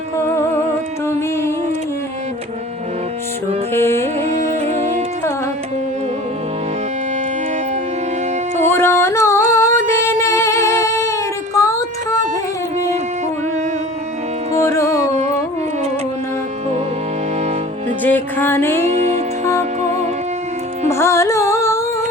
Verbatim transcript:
থাকো তুমি সুখে থাকো, পুরনো দিনের কথা ভেবে ভুল করো না গো। যেখানে থাকো ভালো